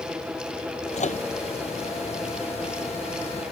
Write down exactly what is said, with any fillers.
(no speech)